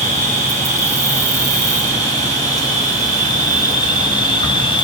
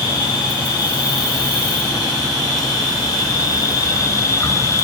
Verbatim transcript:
(no speech)